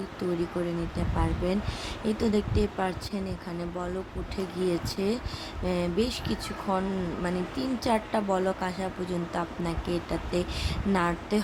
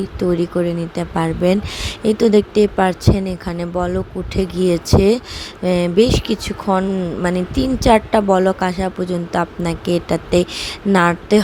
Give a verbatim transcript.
তৈরি করে নিতে পারবেন। এই তো দেখতেই পাচ্ছেন এখানে বলক উঠে গিয়েছে বেশ কিছুক্ষণ, মানে তিন চারটা বলক আসা পর্যন্ত আপনাকে এটাতে নাড়তে